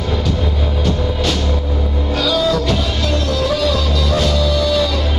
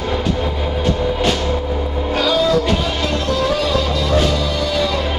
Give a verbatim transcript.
(no speech)